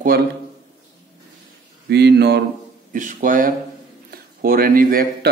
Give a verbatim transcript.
equal V norm square for any vector